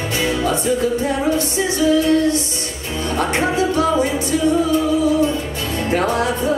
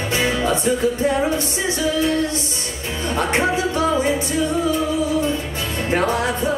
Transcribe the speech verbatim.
I took a pair of scissors, I cut the bow in two. Now I've